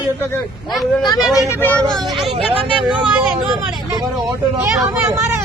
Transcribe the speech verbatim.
એટલે કે